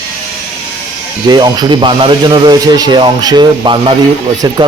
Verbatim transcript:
যে অংশটি বার্নারের জন্য রয়েছে সেই অংশে বার্নারই সেট করা